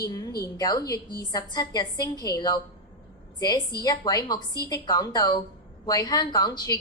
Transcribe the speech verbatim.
二五年九月二十七日星期六，這是一位牧師的講道，為香港處